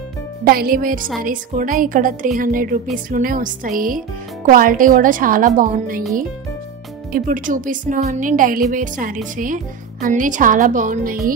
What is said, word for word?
Daily wear saris కూడా ఇక్కడ three hundred రూపీస్లోనే వస్తాయి. క్వాలిటీ కూడా చాలా బాగున్నాయి. ఇప్పుడు చూపిస్తున్నవన్నీ డైలీ వేర్ శారీసే, అన్నీ చాలా బాగున్నాయి.